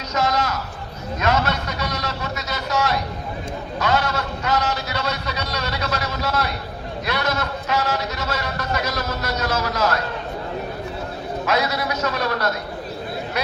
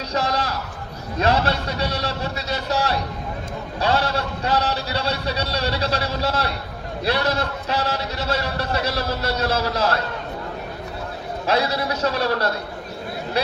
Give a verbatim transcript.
యాభై సెకండ్లలో పూర్తి చేస్తాయి. ఆరవ స్థానానికి ఇరవై సెకండ్లు వెనుకబడి ఉన్నాయి. ఏడవ స్థానానికి ఇరవై రెండు సెకండ్ల ముందంజలో ఉన్నాయి. ఐదు నిమిషములు ఉన్నది.